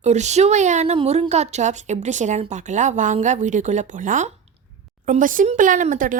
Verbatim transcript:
ஒரு சுவையான முருங்காய் சாப்ஸ் எப்படி செய்யலான்னு பார்க்கலாம். வாங்க வீடியோக்குள்ளே போகலாம். ரொம்ப சிம்பிளான மெத்தடில்